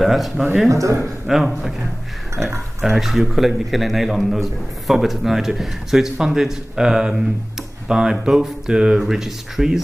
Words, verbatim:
That, not you? I do. Oh, okay. Uh, actually, your colleague Michele Nailon knows far better than I do. So it's funded um, by both the registries